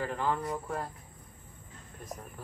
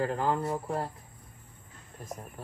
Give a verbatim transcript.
Turn it on real quick. Piss that